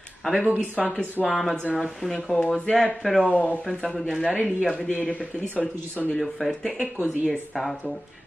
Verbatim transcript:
Avevo visto anche su Amazon alcune cose, però ho pensato di andare lì a vedere perché di solito ci sono delle offerte e così è stato.